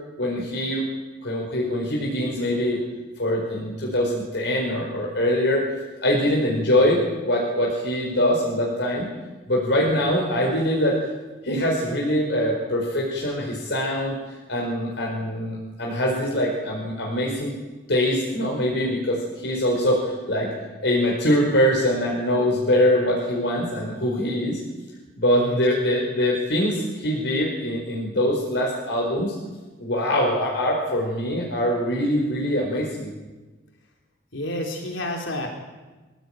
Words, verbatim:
when he when he, when he begins maybe for in two thousand ten or, or earlier, I didn't enjoy what what he does on that time. But right now, I believe that he has really uh, perfection his sound and and and has this like um, amazing taste. No, maybe because he's also like a mature person and knows better what he wants and who he is. But the, the, the things he did in, in those last albums, wow, are, are for me are really really amazing. Yes, he has a